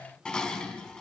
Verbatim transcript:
(no speech)